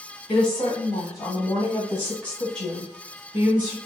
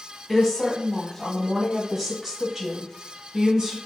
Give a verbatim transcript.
It is certain that, on the morning of the sixth of June, fumes